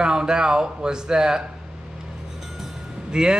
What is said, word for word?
Found out was that the